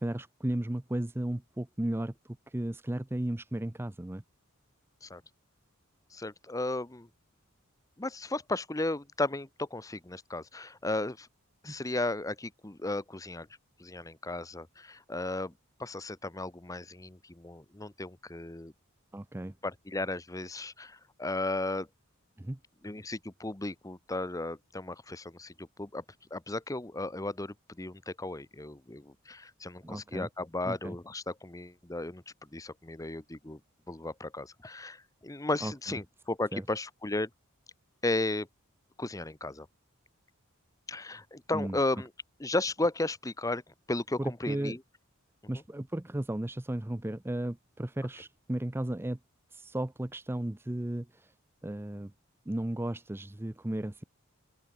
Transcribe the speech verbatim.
calhar escolhemos uma coisa um pouco melhor do que se calhar até íamos comer em casa, não é? Certo, certo. Hum, mas se fosse para escolher, eu também estou consigo neste caso. Ah, f- seria aqui co- ah, cozinhar, cozinhar em casa. Ah, passa a ser também algo mais íntimo, não ter um que Ok. partilhar às vezes. ah, Uhum. de um sítio público, estar a ter uma refeição no sítio público, ape- apesar que eu, ah, eu adoro pedir um takeaway. Eu, eu, se eu não Ok. conseguir acabar Ok. ou restar comida, eu não desperdiço a comida, eu digo, vou levar para casa. Mas se- Ok. sim, se for para aqui para Certo. escolher, é cozinhar em casa. Então, Hum, ok. hum, já chegou aqui a explicar, pelo que eu Porque compreendi. mas Uhum. p por que razão? Deixa só interromper. Hã, preferes comer em casa é só pela questão de, hã, não gostas de comer assim